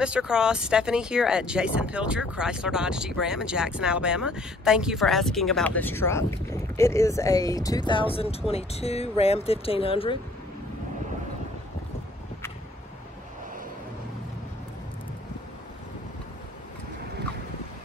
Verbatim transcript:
Mister Cross, Stephanie here at Jason Pilcher, Chrysler Dodge Jeep Ram in Jackson, Alabama. Thank you for asking about this truck. It is a two thousand twenty-two Ram fifteen hundred.